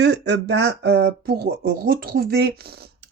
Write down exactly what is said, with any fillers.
que, euh, ben, euh, pour retrouver